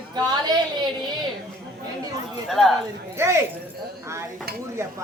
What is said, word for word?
காலே லேடி ஏண்டி உங்களுக்கு கால் இருக்கு ஏய் ஆடி கூறியப்பா